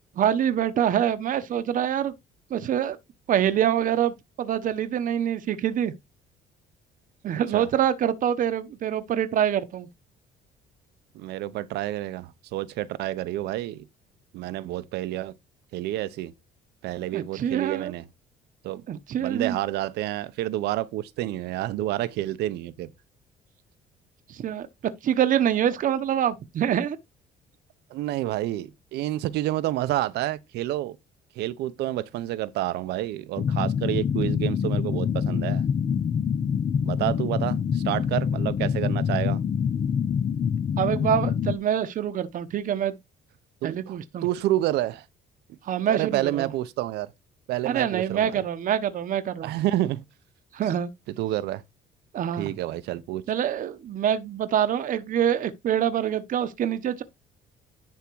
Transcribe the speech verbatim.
खाली बैठा है। मैं सोच रहा यार कुछ पहेलियां वगैरह पता चली थी, नई नई सीखी थी। अच्छा। सोच रहा करता हूँ, तेरे तेरे ऊपर ही ट्राई करता हूँ। मेरे ऊपर ट्राई करेगा? सोच के ट्राई करियो भाई। मैंने बहुत पहेलियाँ खेली है ऐसी, पहले भी बहुत अच्छी खेली है। है मैंने। तो अच्छी है बंदे जी। हार जाते हैं फिर दोबारा पूछते नहीं है यार, दोबारा खेलते नहीं है फिर। अच्छा, कच्ची कली नहीं हो इसका मतलब आप। नहीं भाई, इन सब चीज़ों में तो मज़ा आता है, खेलो। खेल कूद तो मैं बचपन से करता आ रहा हूँ भाई, और खासकर ये क्विज गेम्स तो मेरे को बहुत पसंद है। बता तू बता, स्टार्ट कर, मतलब कैसे करना चाहेगा? अब एक बार चल मैं शुरू करता हूँ, ठीक है। मैं तू पहले पूछता हूँ। तू शुरू कर रहा है? हाँ मैं अरे शुरू कर पहले रहा मैं हूँ। पूछता हूँ यार। पहले अरे मैं नहीं, पूछ रहा हूँ मैं कर रहा भाई। हूँ, मैं कर रहा हूँ, मैं कर रहा हूँ। फिर तू कर रहा है? हाँ। ठीक है भाई, चल पूछ। चले, मैं बता रहा हूँ। एक एक पेड़ है बरगद का, उसके नीचे